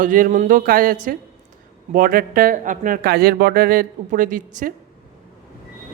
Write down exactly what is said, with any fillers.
ব্লাউজের মধ্যেও কাজ আছে, বর্ডারটা আপনার কাজের বর্ডারের উপরে দিচ্ছে।